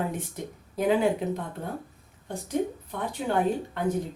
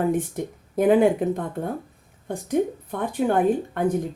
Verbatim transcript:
List என்னென்ன இருக்குன்னு பார்க்கலாம். ஃபஸ்ட்டு ஃபார்ச்சூன் ஆயில் அஞ்சு லிட்டர்,